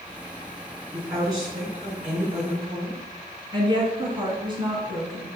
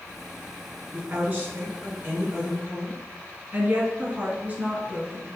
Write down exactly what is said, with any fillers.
without a scrape of any other color, and yet her heart was not broken.